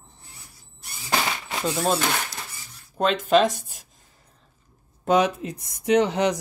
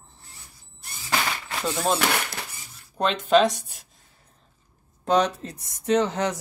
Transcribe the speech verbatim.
So the model is quite fast, but it still has